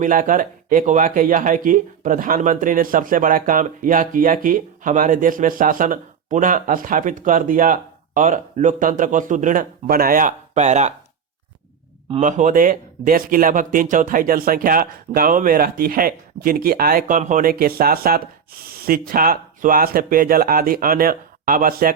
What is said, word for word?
मिलाकर एक वाक्य यह है कि प्रधानमंत्री ने सबसे बड़ा काम यह किया कि हमारे देश में शासन पुनः स्थापित कर दिया और लोकतंत्र को सुदृढ़ बनाया। पैरा महोदय, देश की लगभग तीन चौथाई जनसंख्या गांवों में रहती है, जिनकी आय कम होने के साथ साथ शिक्षा, स्वास्थ्य, पेयजल आदि अन्य आवश्यक